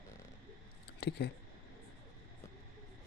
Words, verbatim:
ठीक है।